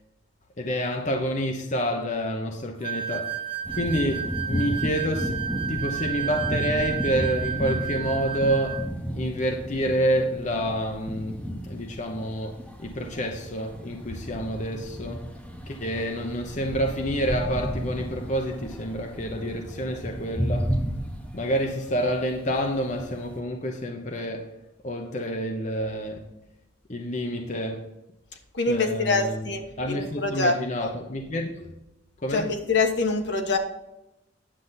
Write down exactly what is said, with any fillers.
ed è antagonista al, al nostro pianeta. Quindi mi chiedo tipo se mi batterei per in qualche modo invertire la, diciamo, il processo in cui siamo adesso, che non, non sembra finire, a parte i buoni propositi, sembra che la direzione sia quella. Magari si sta rallentando, ma siamo comunque sempre oltre il, il limite. Quindi investiresti eh, in un progetto? Mi chiedo, cioè investiresti in un progetto